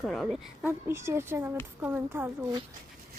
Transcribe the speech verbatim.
robię. Napiszcie jeszcze nawet w komentarzu,